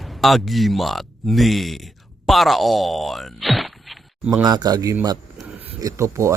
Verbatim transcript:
Agimat ni Paraon. Mga kaagimat, ito po